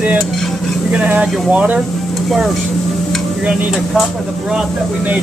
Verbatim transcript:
Then you're going to add your water first. You're going to need a cup of the broth that we made